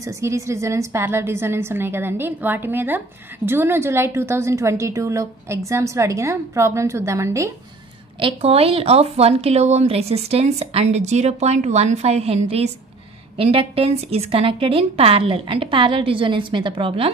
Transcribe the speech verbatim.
Series Resonance parallel Resonance ఉన్నాయి కదండి, వాటి మీద June July two thousand twenty టూలో ఎగ్జామ్స్లో అడిగిన ప్రాబ్లం చూద్దామండి. ఏ coil of one kilo ohm resistance and zero point one five Henry's inductance is connected in parallel, అంటే ప్యారలల్ రెజోనెన్స్ మీద ప్రాబ్లం.